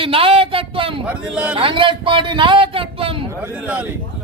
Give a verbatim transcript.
నాయకత్వం, కాంగ్రెస్ పార్టీ నాయకత్వం.